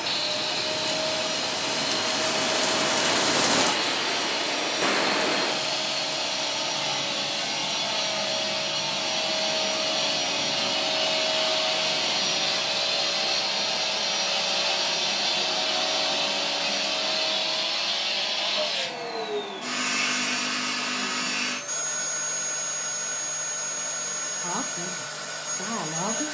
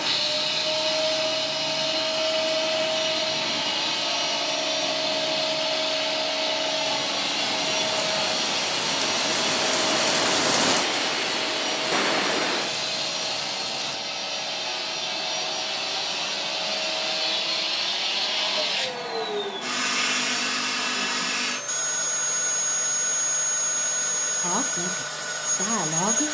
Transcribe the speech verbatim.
Hakig, hva lager